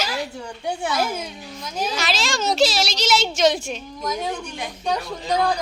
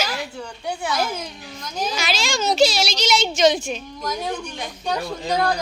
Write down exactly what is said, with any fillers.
আরে মুখে LED light জ্বলছে মানে মুখটা সুন্দর